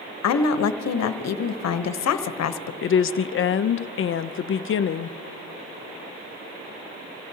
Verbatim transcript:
I'm not lucky enough even to find a sassafras bush. It is the end and the beginning.